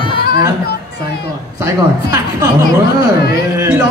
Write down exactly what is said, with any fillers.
นะครับซ้ายก่อนซ้ายก่อนซ้ายก่อนพี่